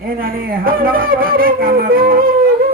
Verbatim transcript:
Eh, nani, haplang ako, kamar.